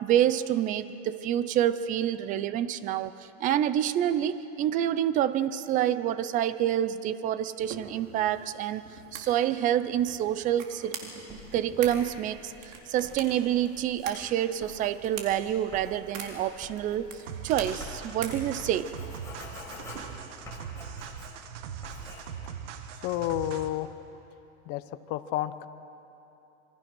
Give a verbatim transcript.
ways to make the future feel relevant now. And additionally, including topics like water cycles, deforestation impacts, and soil health in social cir- curriculums makes sustainability a shared societal value rather than an optional choice. What do you say? So that's a profound